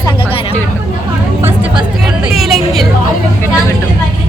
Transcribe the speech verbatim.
സംഘഗാനം first first കിട്ടിയില്ലെങ്കിൽ